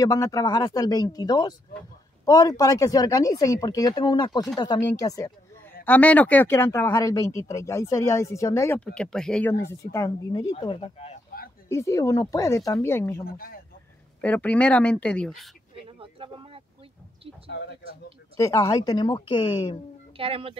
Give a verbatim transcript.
Van a trabajar hasta el veintidós por, para que se organicen y porque yo tengo unas cositas también que hacer. A menos que ellos quieran trabajar el veintitrés. Y ahí sería decisión de ellos porque pues ellos necesitan dinerito, ¿verdad? Y sí, uno puede también, mis amores. Pero primeramente Dios. Nosotros vamos a... Ajá, y tenemos que... ¿Qué haremos?